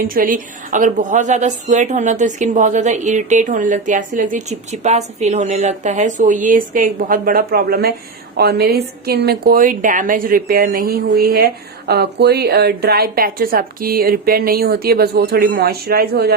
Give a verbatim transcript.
Eventually अगर बहुत ज्यादा स्वेट होना तो स्किन बहुत ज्यादा इरिटेट होने लगती है, ऐसी लगती है चिपचिपा से फील होने लगता है। सो ये इसका एक बहुत बड़ा प्रॉब्लम है और मेरी स्किन में कोई डैमेज रिपेयर नहीं हुई है, आ, कोई ड्राई पैचेस आपकी रिपेयर नहीं होती है, बस वो थोड़ी मॉइस्चराइज हो जाती है।